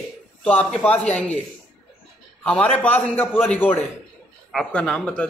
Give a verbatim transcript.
तो आपके पास ही आएंगे, हमारे पास इनका पूरा रिकॉर्ड है। आपका नाम बता